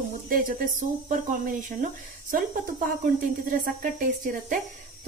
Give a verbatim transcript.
ಮುದ್ದೆ ಜೊತೆ super combination. ಸ್ವಲ್ಪ ತುಪ್ಪ ಹಾಕೊಂಡು ತಿಂತಿದ್ರೆ ಸಖತ್ ಟೇಸ್ಟ್ ಇರುತ್ತೆ.